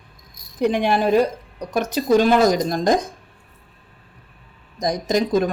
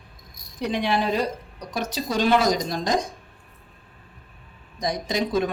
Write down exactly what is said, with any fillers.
പിന്നെ ഞാനൊരു കുറച്ച് കുരുമുളക് ഇടുന്നുണ്ട്. ഇതാ ഇത്രയും കുരുമുളക്